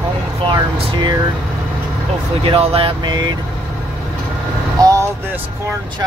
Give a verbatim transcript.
home farms here. Hopefully get all that made. All this corn chop